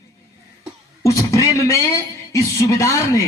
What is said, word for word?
उस प्रेम में इस सूबेदार ने